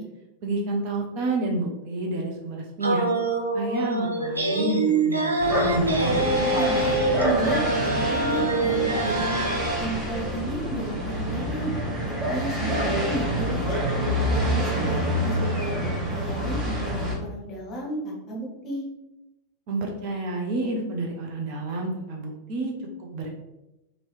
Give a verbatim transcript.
Bagikan tautan dan bukti dari sumber resmi ya, supaya anggota lain bisa punya bukti dan juga referensi. Dengan kesadaran dan pengetahuan, lembaga ini menjadi penting dan sebagai pendamping proses. Seberapa percaya mempercayai suatu dalam tanpa bukti? Mempercayai info dari orang dalam tanpa bukti cukup beresiko